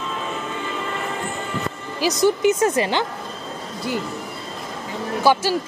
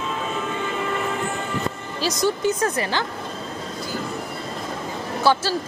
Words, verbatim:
ये suit pieces है ना जी, कॉटन